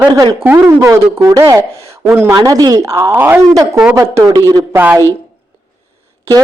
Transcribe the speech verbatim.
அவர்கள் கூறும்போது கூட உன் மனதில் ஆழ்ந்த கோபத்தோடு இருப்பாய்.